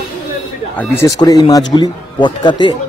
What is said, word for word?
আর বিশেষ করে এই মাছগুলি পটকাতে